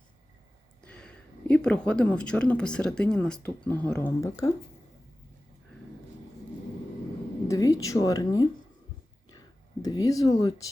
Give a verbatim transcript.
І проходимо в чорну посередині наступного ромбика. Дві чорні, дві золоті.